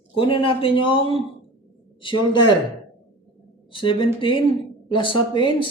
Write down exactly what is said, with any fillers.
Kunin natin yung shoulder. seventeen plus half inch.